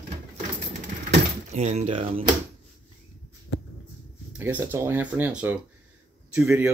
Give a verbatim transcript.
And um, I guess that's all I have for now. So two videos.